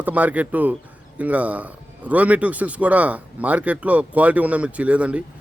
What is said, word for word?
కొత్త మార్కెట్ ఇంకా రో మెటీరియల్స్ కూడా మార్కెట్లో క్వాలిటీ ఉన్న మిర్చి లేదండి.